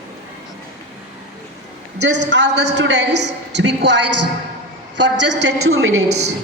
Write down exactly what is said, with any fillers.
Just ask the students to be quiet for just two minutes.